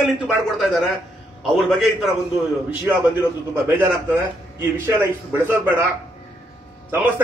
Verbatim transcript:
ನಿಂತು ಮಾಡ್ಕೊಡ್ತಾ ಇದ್ದಾರೆ. ಅವ್ರ ಬಗ್ಗೆ ಈ ತರ ಒಂದು ವಿಷಯ ಬಂದಿರೋದು ತುಂಬಾ ಬೇಜಾರಾಗ್ತದೆ. ಈ ವಿಷಯನ ಇಷ್ಟು ಬೆಳೆಸೋದು ಬೇಡ. ಸಮಸ್ಯೆ